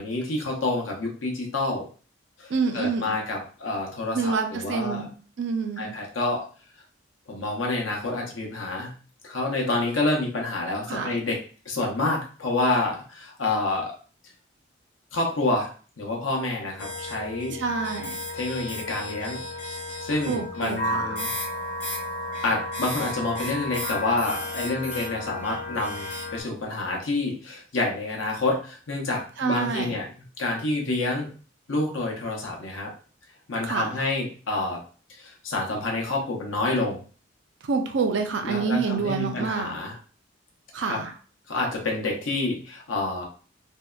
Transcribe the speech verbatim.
นี้ที่เขาโตกับยุคดิจิตอลเกิดมากับโทรศัพท์หรือว่า iPad ก็ผมมองว่าในอนาคตอาจจะมีปัญหาเขาในตอนนี้ก็เริ่มมีปัญหาแล้วสำหรับเด็กส่วนมากเพราะว่าครอบครัวหรือว่าพ่อแม่นะครับใช้เทคโนโลยีในการเลี้ยงซึ่งมันอาจบางคนอาจจะมองเป็นเรื่องเล็กๆแต่ว่าไอ้เรื่องเล็กๆเนี่ยสามารถนำไปสู่ปัญหาที่ใหญ่ในอนาคตเนื่องจากบางทีเนี่ยการที่เลี้ยงลูกโดยโทรศัพท์เนี่ยครับมันทำให้สารสัมพันธ์ในครอบครัวมันน้อยลงถูกๆเลยค่ะอันนี้เห็นด้วยมากๆค่ะเขาอาจจะเป็นเด็กที่